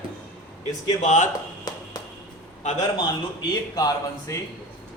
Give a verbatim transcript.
इसके बाद अगर मान लो एक कार्बन से